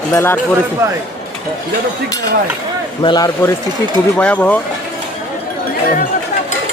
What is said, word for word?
মেলার পরিস্থিতি মেলার পরিস্থিতি খুবই ভয়াবহ।